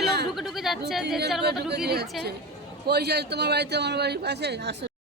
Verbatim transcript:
লোক ঢুকে ঢুকে যাচ্ছে, যে যার মতো ঢুকিয়ে দিচ্ছে। পয়সা তোমার বাড়িতে আমার বাড়ির পাশে আসো।